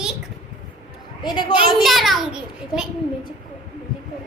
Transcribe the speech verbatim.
ये देखो अभी मैं मैजिक